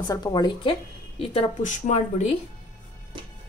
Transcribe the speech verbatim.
ಸ್ವಲ್ಪ ಒಳಕ್ಕೆ ಈ ಥರ ಪುಷ್ ಮಾಡಿಬಿಡಿ.